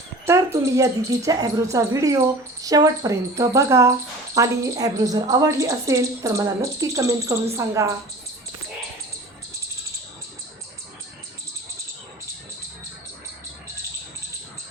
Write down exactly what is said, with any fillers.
तर तुम्ही या दीदीच्या ॲब्रोचा व्हिडिओ शेवटपर्यंत बघा आणि ॲब्रो जर आवडली असेल तर मला नक्की कमेंट करून सांगा.